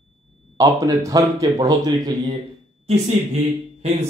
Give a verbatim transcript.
अपने धर्म के बढ़ोतरी के लिए किसी भी हिंसा